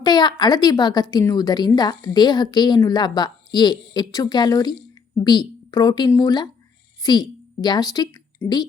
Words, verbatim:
ಮೊಟ್ಟೆಯ ಹಳದಿ ಭಾಗ ತಿನ್ನುವುದರಿಂದ ದೇಹಕ್ಕೆ ಏನು ಲಾಭ? ಎ. ಹೆಚ್ಚು ಕ್ಯಾಲೋರಿ, ಬಿ. ಪ್ರೋಟೀನ್ ಮೂಲ, ಸಿ. Gastric, D.